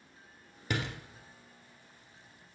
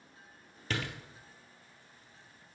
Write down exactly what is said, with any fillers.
(no speech)